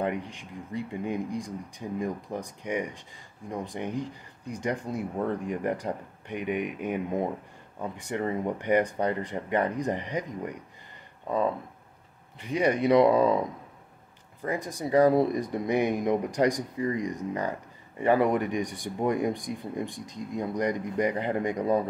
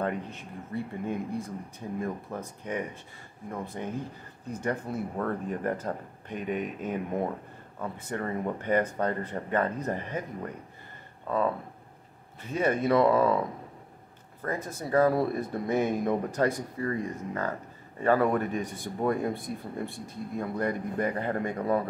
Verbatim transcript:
He should be reaping in easily ten mil plus cash. You know what I'm saying? He he's definitely worthy of that type of payday and more. Um, considering what past fighters have gotten, he's a heavyweight. Um, yeah, you know, um, Francis Ngannou is the man, you know, but Tyson Fury is not. And y'all know what it is. It's your boy M C from M C T V. I'm glad to be back. I had to make a longer